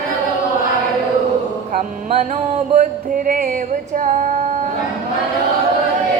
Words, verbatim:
खम्मनो बुद्धिरेव च